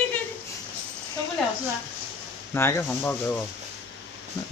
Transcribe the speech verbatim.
受不了是吧？拿一个红包给我。